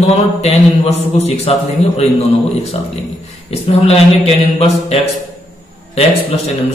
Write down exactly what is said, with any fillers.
दोनों tan inverse को एक साथ लेंगे और इन दोनों को एक साथ लेंगे। इसमें हम लगाएंगे tan inverse x x plus ten